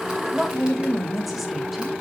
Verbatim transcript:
Not all of your movements escaped you.